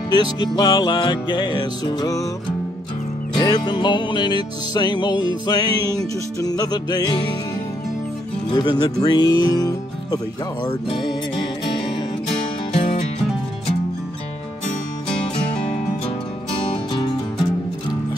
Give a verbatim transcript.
biscuit while I gas her up. Every morning it's the same old thing, just another day living the dream of a yard man. I